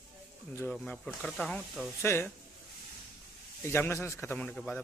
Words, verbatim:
जो मैं अपलोड करता हूँ तो उसे एग्जामिनेशन खत्म होने के बाद